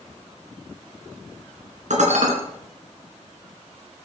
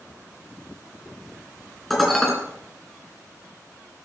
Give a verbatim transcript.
(no speech)